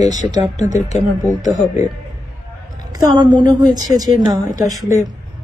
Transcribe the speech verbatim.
সেটা আপনাদেরকে আমার বলতে হবে। কিন্তু আমার মনে হয়েছে যে না, এটা আসলে